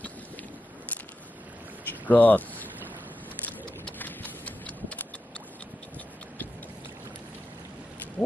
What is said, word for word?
Чикас.